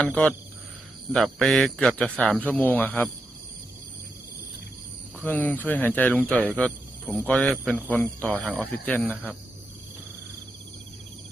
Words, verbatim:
มันก็ดับไปเกือบจะสามชั่วโมงอะครับเครื่องช่วยหายใจลุงจ่อยก็ผมก็ได้เป็นคนต่อถังออกซิเจนนะครับ